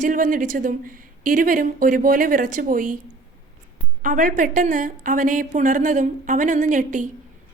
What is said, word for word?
ിൽ വന്നിടിച്ചതും ഇരുവരും ഒരുപോലെ വിറച്ചുപോയി. അവൾ പെട്ടെന്ന് അവനെ പുണർന്നതും അവനൊന്ന് ഞെട്ടി.